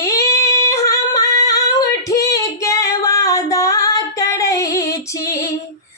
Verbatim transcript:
हम औठी के वादा करै छी